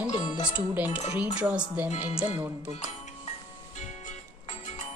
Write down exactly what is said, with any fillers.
The student redraws them in the notebook.